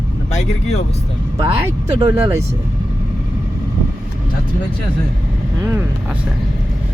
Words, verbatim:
বাইকের কি অবস্থা? বাইক তো ডইলা লাইছে। যাত্রী বাইক আছে? হুম আছে।